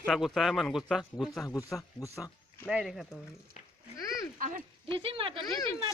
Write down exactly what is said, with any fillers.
गुस्सा गुस्सा है मन गुस्सा गुस्सा गुस्सा गुस्सा नहीं देखा तो